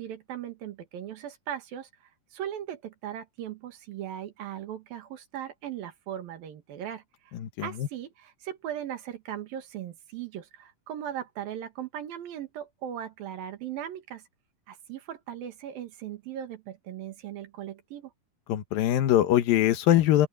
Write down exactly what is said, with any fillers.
directamente en pequeños espacios, suelen detectar a tiempo si hay algo que ajustar en la forma de integrar. Entiendo. Así, se pueden hacer cambios sencillos, como adaptar el acompañamiento o aclarar dinámicas. Así fortalece el sentido de pertenencia en el colectivo. Comprendo. Oye, eso ayuda